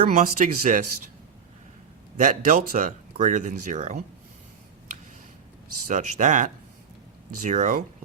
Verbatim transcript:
must exist that delta greater than zero such that zero